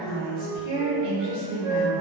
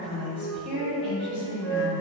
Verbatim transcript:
guys, share interesting memories.